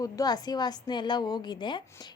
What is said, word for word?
ಉದ್ದು ಹಸಿ ವಾಸನೆ ಎಲ್ಲ ಹೋಗಿದೆ.